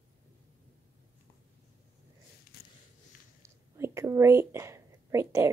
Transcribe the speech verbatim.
Like right, right there.